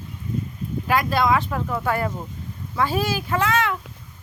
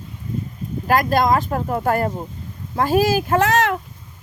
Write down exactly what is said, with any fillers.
ডাক দাও আসবার কথা যাবো। মাহি খেলাও।